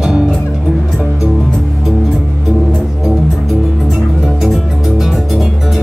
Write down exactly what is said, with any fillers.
(no speech)